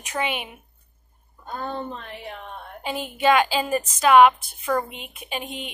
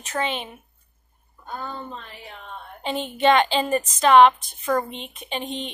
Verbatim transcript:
train. Oh my god. And he got, and it stopped for a week, and he